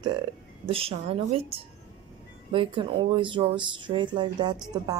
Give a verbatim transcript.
the, the shine of it, but you can always draw straight like that to the back.